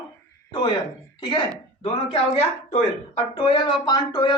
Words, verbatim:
Twelve, ठीक है, दोनों क्या हो गया ट्वेल्व। अब ट्वेल्व अपॉन ट्वेल्व